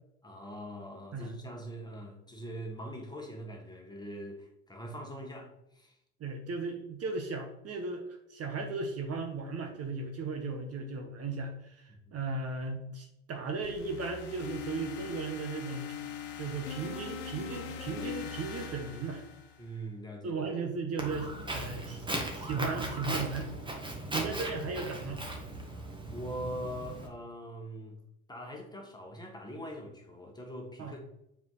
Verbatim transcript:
哦，就是像是嗯，就是忙里偷闲的感觉，就是赶快放松一下。对，就是就是小那个小孩子都喜欢玩嘛，就是有机会就就就玩一下。呃，打的一般就是属于中国人的那种，就是平均平均平均平均水平嘛。嗯，了解。这完全是就是呃喜欢喜欢玩。你在这边还有打吗？我嗯打的还是比较少，我现在打另外一种球，叫做匹克，哦